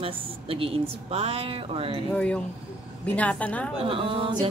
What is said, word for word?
Mas nag-i-inspire or... Or yung binata na. Oo.